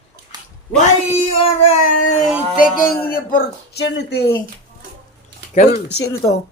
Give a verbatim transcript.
Why you are uh, taking the opportunity? Kel- Uy, sino to?